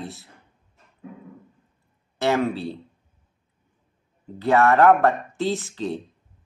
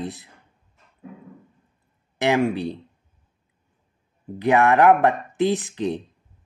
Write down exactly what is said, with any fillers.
M B. ग्यारह बत्तीस के